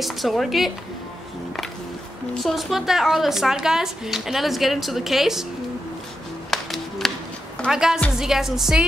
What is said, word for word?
to work it. So let's put that on the side, guys, and then let's get into the case. Alright guys, as you guys can see,